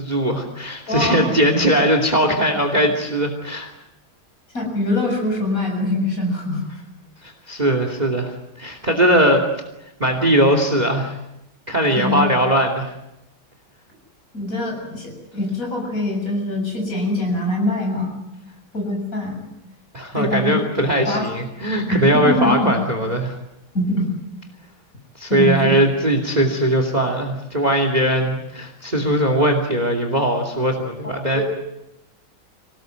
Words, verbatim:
住，直接捡起来就敲开，然后开始吃。像娱乐叔叔卖的那个生蚝。是是的，他真的满地都是啊，看得眼花缭乱的。你这你之后可以就是去捡一捡拿来卖吗？做个饭。我感觉不太行，可能要被罚款什么的。所以还是自己吃吃就算了，就万一别人吃出什么问题了也不好说什么，对吧？但